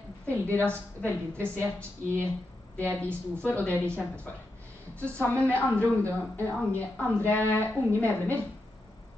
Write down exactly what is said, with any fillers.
veldig raskt, veldig interessert i det de sto for, og det de kjempet for. Så sammen med andre, ungdom, andre unge medlemmer